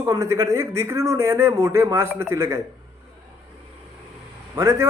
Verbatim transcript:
કામ નથી કરતા. એક દીકરીનું ને એને મોઢે માસ્ક નથી લગાવ્યું. મને તેવા